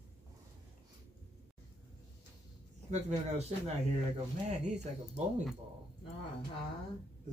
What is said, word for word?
Look at me when I was sitting out here, I go, man, he's like a bowling ball. Uh-huh.